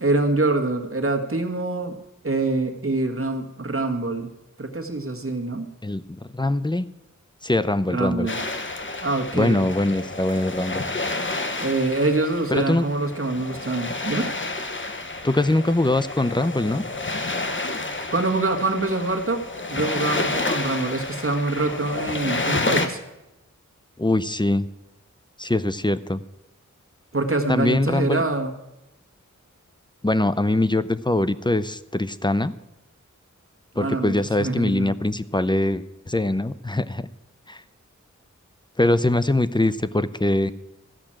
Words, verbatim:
Era un Jordan, era Timo eh, y Ram- Rumble. Creo que se dice así, ¿no? El Rumble. Sí, el Rumble, Rumble. Rumble. Ah, ok. Bueno, bueno, está bueno el Rumble. Eh, ellos los Pero tú eran no, como los que más me gustaban. ¿Dime? tú casi nunca jugabas con Rumble, ¿no? Cuando, jugaba, cuando empecé a jugar top, yo jugaba mucho con Rumble. Es que estaba muy roto en Xbox. Uy, sí. Sí, eso es cierto. Porque es un daño También Rumble. exagerado. Bueno, a mí mi Jordan favorito es Tristana, Ah, porque no, pues ya pues sabes que mi línea principal es C, ¿no? Pero se me hace muy triste porque